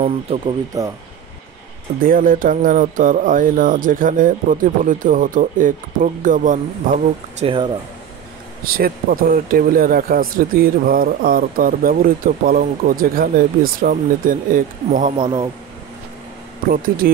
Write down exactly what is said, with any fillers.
অন্ত কবিতা। দেয়ালে টাঙানো তার আয়না, যেখানে প্রতিফলিত হতো এক প্রজ্ঞাবান ভাবুক চেহারা। শ্বেত পাথরের টেবিলে রাখা স্মৃতির ভার আর তার ব্যবহৃত পালঙ্ক, যেখানে বিশ্রাম নিতেন এক মহামানব। প্রতিটি